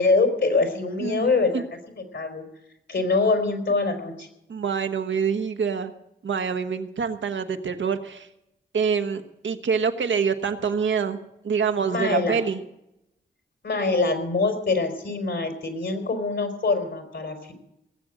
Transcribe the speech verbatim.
miedo, pero así un miedo de verdad casi me cago, que no dormí en toda la noche. Mae, no me diga. Mae, a mí me encantan las de terror. Em, ¿y qué es lo que le dio tanto miedo, digamos, de Mae, la la, peli? mae, la atmósfera, sí, mae, tenían como una forma para filmar